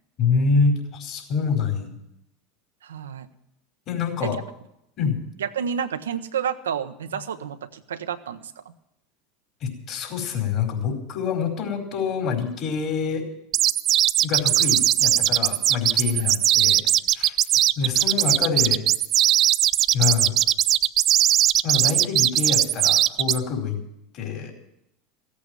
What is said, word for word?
うーん、あ、そうなんや。はい。え、なんえ、ぎゃかうん。逆になんか建築学科を目指そうと思ったきっかけがあったんですか？えっと、そうっすね。なんか僕はもともと、まあ、理系が得意やったから、まあ、理系になって、で、その中で、なんやろ、なんか大体理系やったら法学部行って、